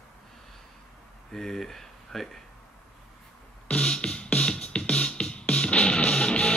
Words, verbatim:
えー、はい